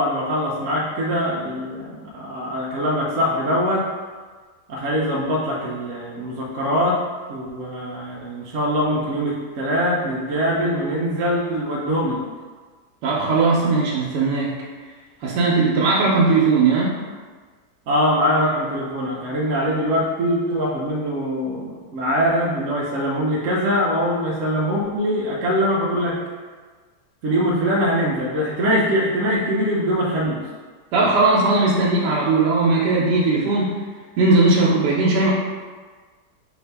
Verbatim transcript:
بعد ما اخلص معاك كده اكلم لك صاحبي دوت اخليه يظبط لك المذكرات، وان شاء الله ممكن يوم الثلاث نتقابل وننزل نوديهم لك. طب خلاص ماشي هستناك. هستنى انت معاك رقم تليفوني؟ ها؟ اه معايا رقم تليفونك، هرن عليه دلوقتي واخد منه ميعاد ان هو يسلمهم لي كذا، واول ما يسلمهم لي اكلمك واقول لك في اليوم الفلاني هننزل، احتمال احتمال كبير يبقى يوم الخميس. طب خلاص انا مستنيك على طول، اول ما كده اديني تليفون ننزل نشرب كوبايتين شاي.